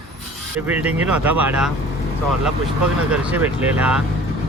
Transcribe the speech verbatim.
ते बिल्डिंगीन होता भाडा तो व्हरला पुष्पक नगरचे भेटलेला